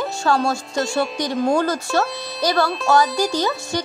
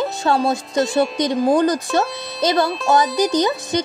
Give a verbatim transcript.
সমস্ত শক্তির মূল উৎস এবং অদ্বিতীয় শ্রী